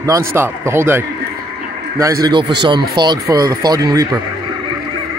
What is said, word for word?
Non-stop, the whole day. Now he's gonna go for some fog for the Fogging Reaper.